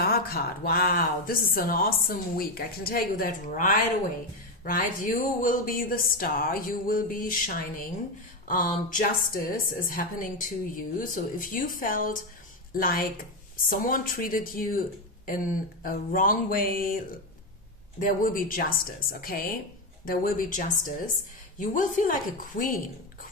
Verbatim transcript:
Star card. Wow, this is an awesome week. I can tell you that right away, right? You will be the star. You will be shining. Um, justice is happening to you. So if you felt like someone treated you in a wrong way, there will be justice, okay? There will be justice. You will feel like a queen.